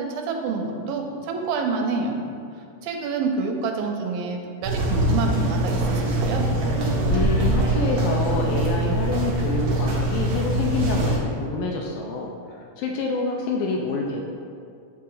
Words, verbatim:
찾아보는 것도 참고할 만해요. 최근 교육과정 중에 특별히 궁금한 변화가 있으신가요? 음, 학교에서 에이아이 활용 교육 과목이 새로 생긴다고 해서 궁금해졌어. 실제로 학생들이 뭘 배워?